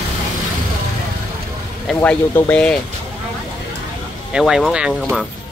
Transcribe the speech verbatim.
Em quay YouTube, em quay món ăn không à.